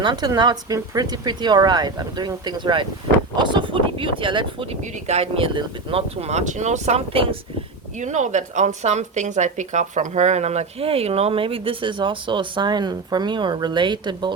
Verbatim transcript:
And until now, it's been pretty, pretty alright. I'm doing things right. Also, Foodie Beauty. I let Foodie Beauty guide me a little bit, not too much. You know, some things, you know that on some things I pick up from her, and I'm like, hey, you know, maybe this is also a sign for me or relatable.